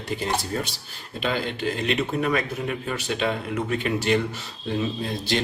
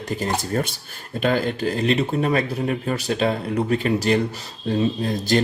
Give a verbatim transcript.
থেকে নিয়েছি ভিউয়ার্স। এটা লিডোকুইন নামে এক ধরনের ভিউয়ার্স, এটা লুব্রিকেন্ট জেল জেল